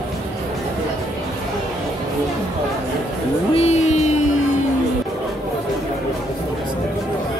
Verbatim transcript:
Whee!